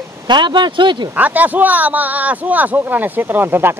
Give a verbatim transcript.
કા પણ શું થયું? આ તે શું આ શું આ છોકરાને છેતરવાના ધંધા